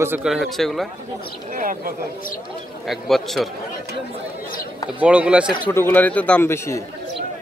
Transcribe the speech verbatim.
বছর করে হচ্ছে এগুলা? এক বছর। বড়গুলা আছে, ছোটগুলারই তো দাম বেশি।